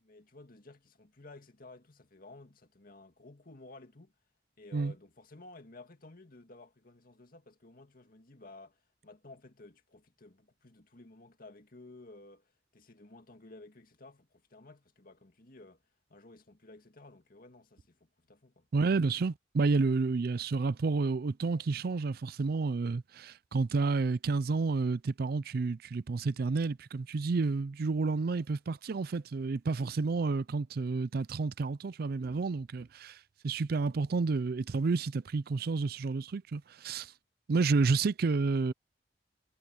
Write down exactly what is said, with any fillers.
Mais tu vois, de se dire qu'ils seront plus là, et cetera et tout, ça fait vraiment, ça te met un gros coup au moral et tout. Et euh, Mm. donc forcément, et- mais après, tant mieux de- d'avoir pris connaissance de ça, parce qu'au moins, tu vois, je me dis, bah, maintenant, en fait, euh, tu profites beaucoup plus de tous les moments que tu as avec eux, euh, t'essaies de moins t'engueuler avec eux, et cetera. Faut profiter un max, parce que, bah, comme tu dis, euh, un jour, ils seront plus là, et cetera. Donc, euh, ouais, non, ça, c'est, faut profiter à fond, quoi. Ouais, bien sûr. Bah, il y a le, le- il y a ce rapport euh, au temps qui change, hein, forcément. Euh, quand tu as quinze ans, euh, tes parents, tu, tu les penses éternels. Et puis, comme tu dis, euh, du jour au lendemain, ils peuvent partir, en fait. Euh, et pas forcément euh, quand tu as trente, quarante ans, tu vois, même avant. Donc, euh, c'est super important de. Et tant mieux si tu as pris conscience de ce genre de truc, tu vois. Moi, je, je sais que